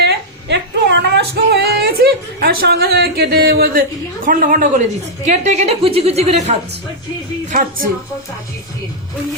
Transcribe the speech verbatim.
একটু অনমস্ক হয়ে গেছি আর সঙ্গে সঙ্গে কেটে বলতে খন্ড খন্ড করে দিচ্ছি, কেটে কেটে কুচি কুচি করে খাচ্ছি খাচ্ছি